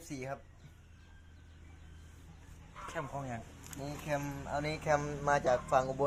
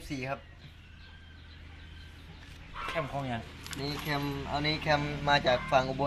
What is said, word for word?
สี่ครับแคมของอย่างนี่แคมเอานี้แคมมาจากฝั่งอุบล